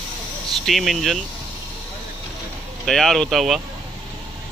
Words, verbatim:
steam engine तैयार होता हुआ